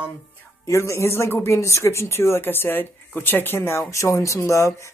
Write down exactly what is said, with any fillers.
Um, your, his link will be in the description too, like I said. Go check him out. Show him some love.